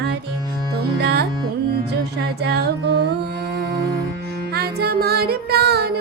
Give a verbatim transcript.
বাড়ি তোমরা কুঞ্জ সাজাও গো, আজ আমার প্রাণ